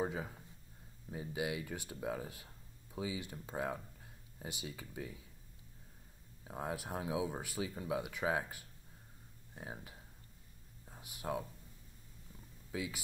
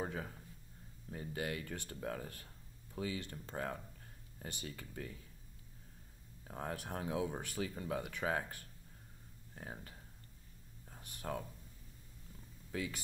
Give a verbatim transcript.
Georgia midday, just about as pleased and proud as he could be. Now, I was hung over, sleeping by the tracks, and I saw beaks